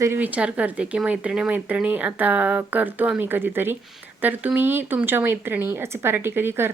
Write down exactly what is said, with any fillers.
तरी विचार करते की मैत्रिणी मैत्रिणी आता करतो आम्ही कधीतरी, तर तुम्ही तुमच्या मैत्रिणी असे पार्टी कधी करता